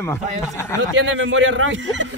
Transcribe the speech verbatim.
No tiene memoria RAM.